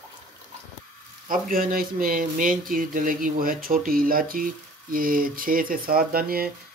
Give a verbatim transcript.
अब जो है ना इसमें मेन चीज़ डलेगी वो है छोटी इलायची। ये छः से सात दाने हैं।